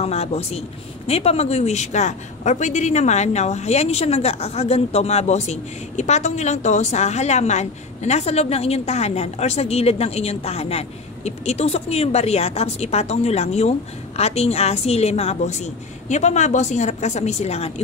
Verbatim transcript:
mga bossing. Ngayon pa mag-wish ka. Or pwede rin naman na hayaan nyo siya nagkaganto mga bossing. Ipatong nyo lang to sa halaman na nasa loob ng inyong tahanan or sa gilid ng inyong tahanan. Itusok nyo yung barya tapos ipatong nyo lang yung ating uh, sili mga bossing. Ngayon pa mga bossing, harap ka sa may silangan.